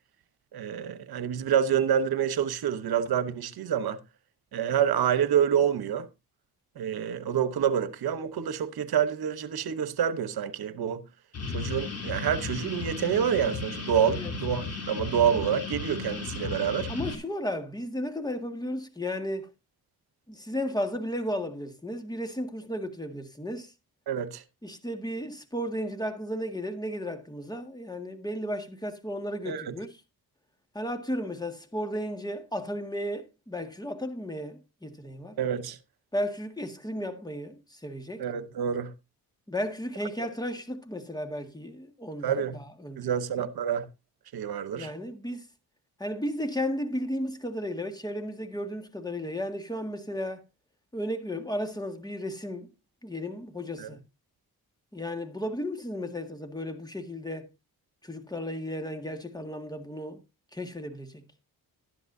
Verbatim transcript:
Ee, hani biz biraz yönlendirmeye çalışıyoruz. Biraz daha bilinçliyiz ama e, her aile de öyle olmuyor. Ee, o da okula bırakıyor ama okulda çok yeterli derecede şey göstermiyor sanki. Bu çocuğun, yani her çocuğun bir yeteneği var yani sonuçta doğal, Evet. doğal ama doğal olarak geliyor kendisiyle beraber. Ama şu var abi, biz de ne kadar yapabiliyoruz ki? Yani siz en fazla bir Lego alabilirsiniz. Bir resim kursuna götürebilirsiniz. Evet. İşte bir spor deyince de aklınıza ne gelir? Ne gelir aklımıza? Yani belli başlı birkaç spor onlara Evet. götürürüz. Hani atıyorum mesela spor deyince ata binmeye, belki çocuk ata binmeye yeteneği var. Evet. Belki çocuk eskrim yapmayı sevecek. Evet, doğru. Belki çocuk heykeltıraşlık mesela belki ondan Tabii. daha önde. Güzel sanatlara şey vardır. Yani biz hani biz de kendi bildiğimiz kadarıyla ve çevremizde gördüğümüz kadarıyla, yani şu an mesela örnek veriyorum, arasanız bir resim diyelim hocası. Evet. Yani bulabilir misiniz mesela böyle bu şekilde çocuklarla ilgilenen, gerçek anlamda bunu keşfedebilecek?